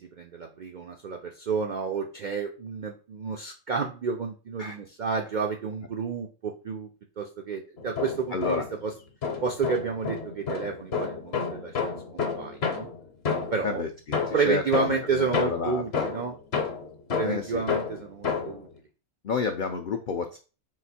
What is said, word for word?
si prende la briga una sola persona o c'è un uno scambio continuo di messaggi o avete un gruppo più piuttosto che da questo punto di Allora vista, pos posto che abbiamo detto che i telefoni poi nel mondo della chat scompaiono, eh però beh sì, sì certo, preventivamente sono molto utili, no, Eh sì. preventivamente sono molto utili. Noi abbiamo il gruppo Whats